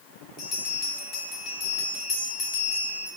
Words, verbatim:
(no speech)